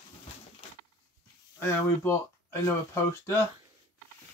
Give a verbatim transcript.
And then we bought another poster.